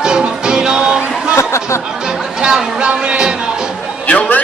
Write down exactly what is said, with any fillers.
You ready?